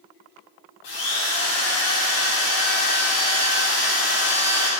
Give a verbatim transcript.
(no speech)